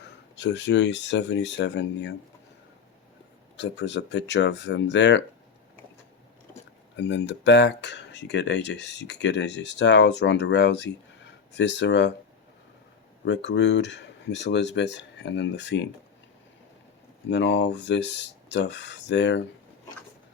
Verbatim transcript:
So Series seventy-seven, yeah. There's a picture of him there. And then the back, you get A J. You could get A J Styles, Ronda Rousey, Viscera, Rick Rude, Miss Elizabeth, and then The Fiend. And then all of this stuff there.